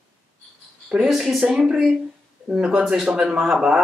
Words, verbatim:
Por isso que sempre, quando vocês estão vendo uma rabada,